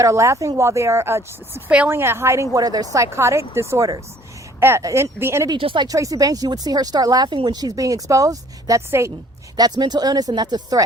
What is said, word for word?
are laughing while they are uh, failing at hiding what are their psychotic disorders. Uh, in, the entity, just like Tracy Banks, you would see her start laughing when she's being exposed. That's Satan. That's mental illness, and that's a threat.